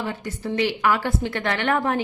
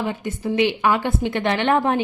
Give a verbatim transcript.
వర్తిస్తుంది. ఆకస్మిక ధనలాభానికి